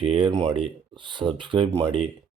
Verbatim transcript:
Share ಮಾಡಿ, subscribe ಮಾಡಿ.